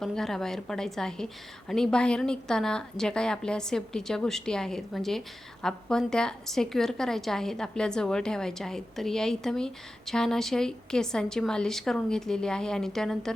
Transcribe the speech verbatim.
पण घराबाहेर पडायचं आहे आणि बाहेर निघताना ज्या काही आपल्या सेफ्टीच्या गोष्टी आहेत म्हणजे आपण त्या सिक्युअर करायच्या आहेत, आपल्या जवळ ठेवायच्या आहेत. तर या इथं मी छान अशी केसांची मालिश करून घेतलेली आहे आणि त्यानंतर